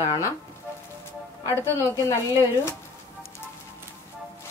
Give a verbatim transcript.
ആണ്. അടുത്ത നോക്കി നല്ലൊരു